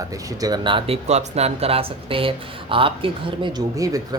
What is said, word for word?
देखिए जगन्नाथ देव को आप स्नान करा सकते हैं। आपके घर में जो भी विग्रह